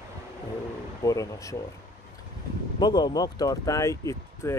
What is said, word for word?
boron a sor. Maga a magtartály itt